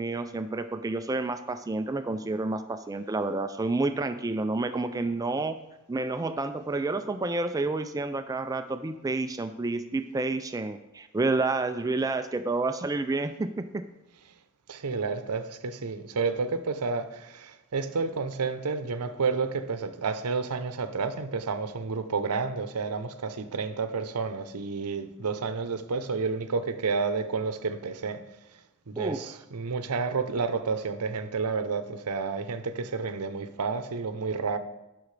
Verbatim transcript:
mío siempre, porque yo soy el más paciente, me considero el más paciente, la verdad, soy muy tranquilo, no me, como que no me enojo tanto, pero yo a los compañeros se iba diciendo a cada rato, be patient, please, be patient, relax, relax, que todo va a salir bien. Sí, la verdad es que sí, sobre todo que pues a esto del call center, yo me acuerdo que pues hace dos años atrás empezamos un grupo grande, o sea, éramos casi treinta personas y dos años después soy el único que queda de con los que empecé. Es mucha ro- la rotación de gente, la verdad, o sea, hay gente que se rinde muy fácil o muy rápido.